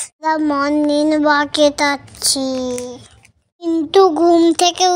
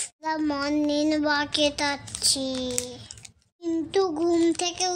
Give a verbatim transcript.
morning ওয়াকে যাচ্ছি, কিন্তু ঘুম থেকে